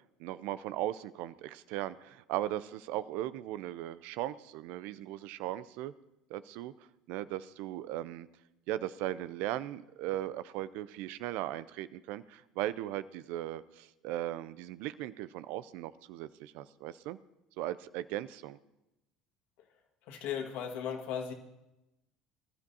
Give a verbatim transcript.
noch mal von außen kommt, extern. Aber das ist auch irgendwo 'ne Chance, 'ne riesengroße Chance dazu, ne, dass du, ähm ja, dass deine Lern äh, Erfolge viel schneller eintreten können, weil du halt diese ähm, diesen Blickwinkel von außen noch zusätzlich hast, weißt du? So als Ergänzung. Verstehe, quasi wenn man quasi